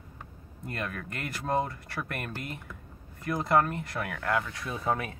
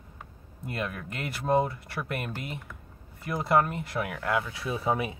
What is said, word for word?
You have your gauge mode, trip A and B, fuel economy, showing your average fuel economy